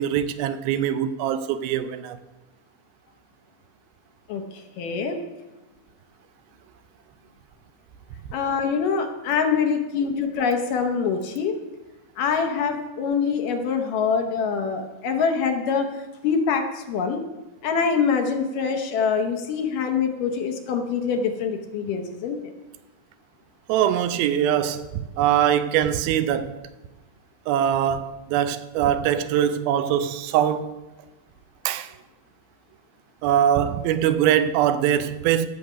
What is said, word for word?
rich and creamy would also be a winner. Okay. Uh, you know, I'm really keen to try some mochi. I have only ever heard, uh, ever had the pre-packed one, and I imagine fresh. Uh, you see, handmade mochi is completely a different experience, isn't it? Oh, mochi, yes, I can see that. Uh, the uh, textures also sound uh, into bread or their space